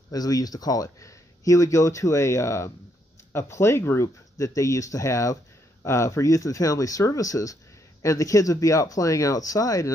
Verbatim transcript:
as we used to call it. He would go to a, uh, a play group that they used to have uh, for youth and family services, and the kids would be out playing outside, and